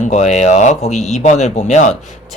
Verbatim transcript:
거예요. 거기 이 번을 보면